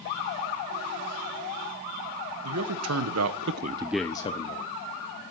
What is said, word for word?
The other turned about quickly to gaze heavenward.